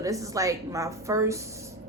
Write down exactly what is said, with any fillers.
This is like my first